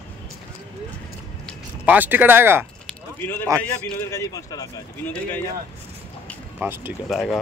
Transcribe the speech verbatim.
पाँच टिकट आएगा। पाँच टिकट आएगा।